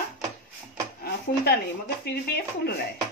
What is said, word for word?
फूलता नहीं, मगर फिर भी ये फूल रहा है।